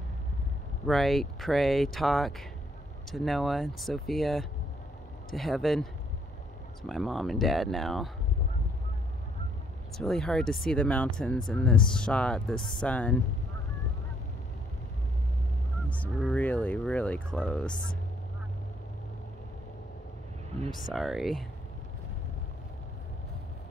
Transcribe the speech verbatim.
write, pray, talk to Noah and Sophia, to heaven, to my mom and dad now. It's really hard to see the mountains in this shot, this sun. It's really, really close. I'm sorry.